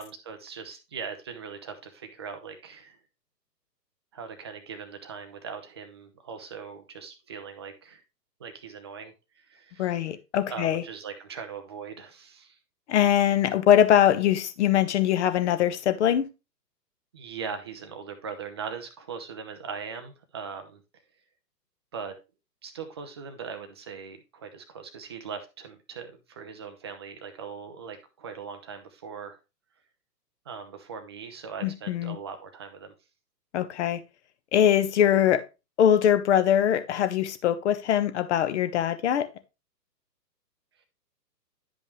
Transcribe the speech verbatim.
Um, so it's just yeah, it's been really tough to figure out like how to kind of give him the time without him also just feeling like like he's annoying, Right, um, which okay. is like I'm trying to avoid. And what about you s you mentioned you have another sibling? Yeah, he's an older brother, not as close with him as I am, um, but still close with him. But I wouldn't say quite as close because he left to, to for his own family like a l- like quite a long time before um, before me. So I've spent a Mhm, lot more time with him. okay. Is your older brother have you spoke with him about your dad yet?